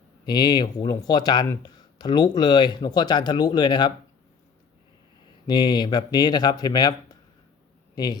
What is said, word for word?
นี่หูหลวงพ่อจันทร์ทะลุเลยหลวงพ่อจันทร์ทะลุเลยนะครับนี่แบบนี้นะครับเห็นไหมครับนี่